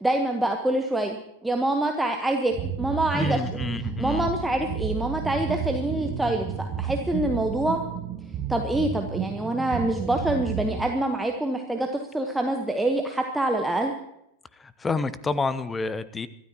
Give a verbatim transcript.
دايمًا بقى كل شوية، يا ماما تع عايز آكل، ماما عايز إمم، أشرب، إمم، ماما إمم. مش عارف إيه، ماما تعالي دخّليني الtoilet فباحس إن الموضوع طَب إيه، طَب يعني هو أنا مش بشر، مش بني آدمة معاكم محتاجة تفصل خمس دقايق حتى على الأقل؟ فاهمِك طبعًا وقد إيه